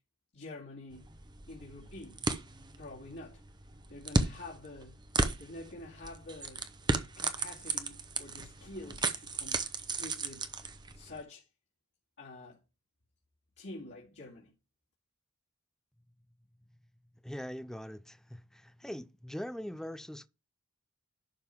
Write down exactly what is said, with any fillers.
Germany in the Group E? Probably not. They're gonna have the they're not gonna have the capacity or the skills to compete with such a team like Germany. Yeah, you got it. Hey, Germany versus